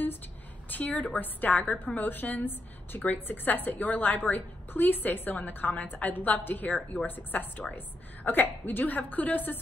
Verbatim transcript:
tiered or staggered promotions to great success at your library, please say so in the comments. I'd love to hear your success stories. Okay, we do have kudos this